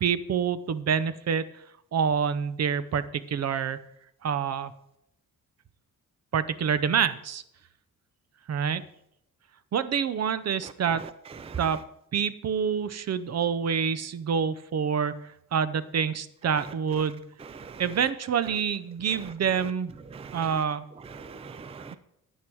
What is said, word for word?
people to benefit on their particular uh, particular demands, right? What they want is that the people should always go for uh, the things that would eventually give them uh,